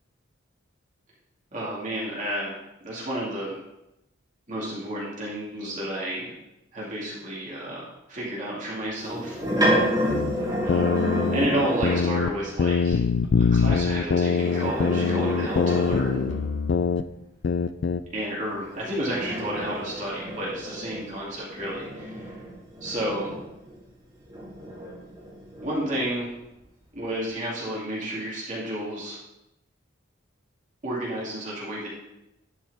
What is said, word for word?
Oh man, uh, that's one of the most important things that I have basically uh, figured out for myself. Um, and it all like started with like a class I had to take in college called How to Learn, and or I think it was actually called How to Study, but it's the same concept really. So one thing was you have to like make sure your schedule's organized in such a way that